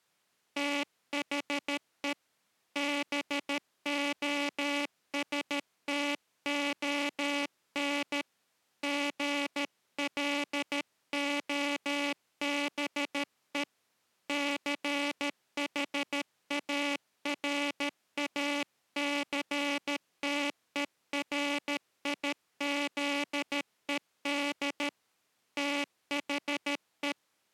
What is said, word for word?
(no speech)